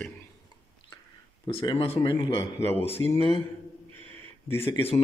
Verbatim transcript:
Pues se ve más o menos la, la bocina. Dice que es una